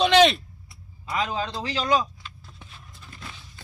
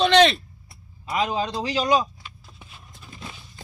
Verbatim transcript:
તો નહીં. હારું હારું તો હુઈ જાવ લો.